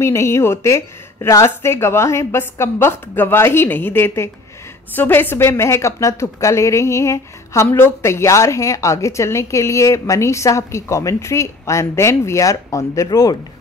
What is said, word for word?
नहीं होते, रास्ते गवाह हैं, बस कमबख्त गवाही नहीं देते। सुबह सुबह महक अपना थुपका ले रही हैं। हम लोग तैयार हैं आगे चलने के लिए। मनीष साहब की commentary and then we are on the road.